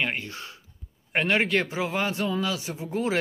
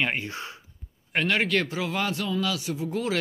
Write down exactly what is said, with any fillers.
ich. Energie prowadzą nas w górę.